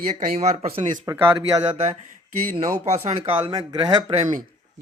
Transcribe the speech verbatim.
ये कई बार प्रश्न इस प्रकार भी आ जाता है कि नवपाषाण काल में ग्रह प्रेमी